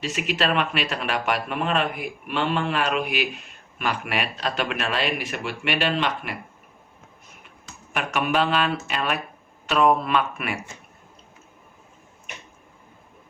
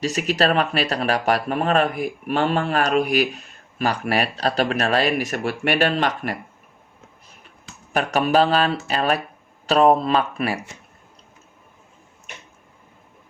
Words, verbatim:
Di sekitar magnet yang dapat memengaruhi, memengaruhi magnet atau benda lain disebut medan magnet. Perkembangan elektromagnet.